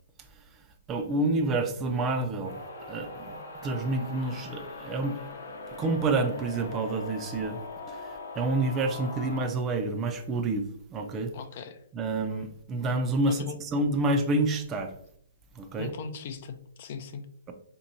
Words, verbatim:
O universo da Marvel eh, transmite-nos, é um- comparando por exemplo ao da D C, é um universo um bocadinho mais alegre, mais colorido, ok? Ok. Ahm, dá-nos uma Olha, bom, sensação de mais bem-estar, bom ok? ponto de vista. Sim, sim.